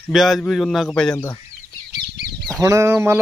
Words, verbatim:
ਵਿਆਜ ਵੀ ਉਨਾ ਕੁ ਪੈ ਜਾਂਦਾ। ਹੁਣ ਮੰਨ